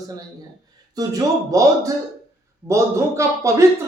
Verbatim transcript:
नहीं है। तो जो बौद्ध बौद्धों का पवित्र